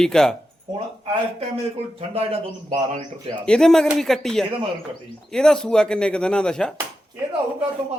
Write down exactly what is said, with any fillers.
ਠੀਕ ਆ ਹੁਣ ਇਸ ਟਾਈਮ ਮੇਰੇ ਕੋਲ ਠੰਡਾ ਜਿਹੜਾ ਦੁੱਧ ਬਾਰਾਂ ਲੀਟਰ ਤਿਆਰ ਇਹਦੇ ਮਗਰ ਵੀ ਕੱਟੀ ਆ ਇਹਦੇ ਮਗਰ ਕੱਟੀ ਇਹਦਾ ਸੂਆ ਕਿੰਨੇ ਕ ਦਿਨਾਂ ਦਾ ਸ਼ਾ ਇਹਦਾ ਹੋਊਗਾ